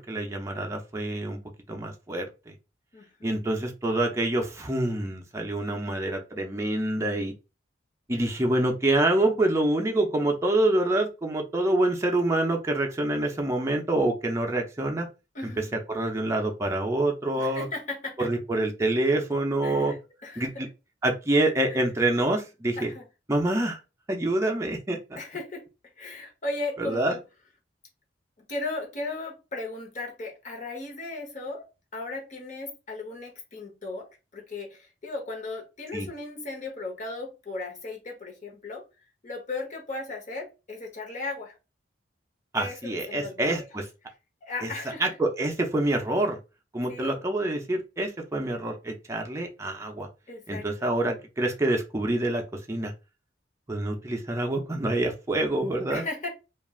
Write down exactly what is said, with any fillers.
que la llamarada fue un poquito más fuerte. Y Ujú. entonces todo aquello, fum, salió una humareda tremenda y y dije: "Bueno, ¿qué hago?". Pues lo único, como todos, ¿verdad? Como todo buen ser humano que reacciona en ese momento o que no reacciona, empecé a correr de un lado para otro, corrí por el teléfono, gri aquí, e entre nos, dije: Ajá. "Mamá, ayúdame". Oye, como ¿Verdad? quiero quiero preguntarte, a raíz de eso, ¿ahora tienes algún extintor? Porque, digo, cuando tienes Sí. un incendio provocado por aceite, por ejemplo, lo peor que puedas hacer es echarle agua. Eso Así es lo es, es, peor. pues, a Ah exacto, ese fue mi error. Como te lo Sí. acabo de decir, ese fue mi error, echarle agua. Entonces, Exacto. ¿ahora qué crees que descubrí de la cocina? Pues, no utilizar agua cuando haya fuego, ¿verdad?